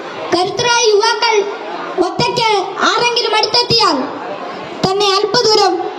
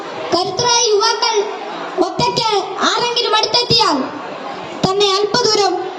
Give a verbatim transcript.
കരുത്തരായ യുവാക്കൾ ഒറ്റയ്ക്ക് ആരെങ്കിലും അടുത്തെത്തിയാൽ തന്നെ അല്പദൂരം